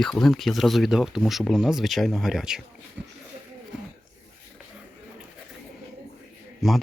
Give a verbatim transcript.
І хвилинки я зразу віддавав, тому що було надзвичайно гаряче.